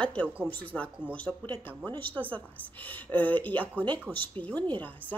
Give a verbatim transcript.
a te u kom su znaku možda bude tamo nešto za vas. E, I ako neko špijunira za